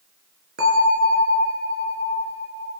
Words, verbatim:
(no speech)